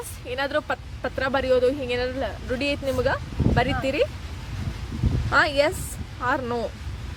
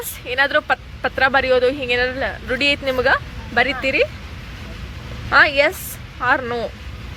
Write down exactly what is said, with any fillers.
ಏನಾದರೂ ಪತ್ ಪತ್ರ ಬರೆಯೋದು ಹಿಂಗೇನಾದ್ರು ರೂಢಿ ಐತೆ ನಿಮ್ಗೆ? ಬರಿತೀರಿ? ಹಾಂ, ಎಸ್ ಆರ್ ನೋ?